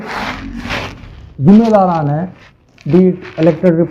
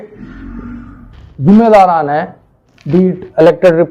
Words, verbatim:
जिम्मेदारान है, be it elected